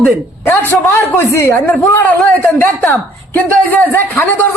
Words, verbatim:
দিন একশো বার কইছি আমার পোলাটা লয়ে দেখতাম, কিন্তু এই যে খালি